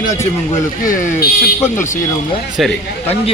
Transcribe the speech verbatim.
மீனாட்சி அம்மன் கோயிலுக்கு சிற்பங்கள் செய்கிறவங்க சரி தங்கி